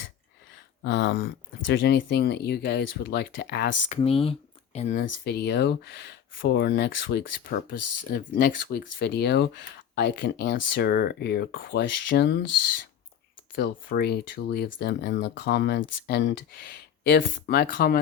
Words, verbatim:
Um, if there's anything that you guys would like to ask me in this video for next week's purpose of next week's video, I can answer your questions. Feel free to leave them in the comments, and if my comments